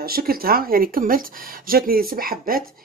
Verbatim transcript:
شكلتها يعني كملت، جاتني سبع حبات